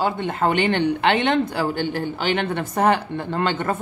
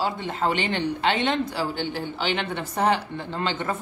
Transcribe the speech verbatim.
الارض اللي حوالين الايلاند او الايلاند نفسها ان هم يجرفوا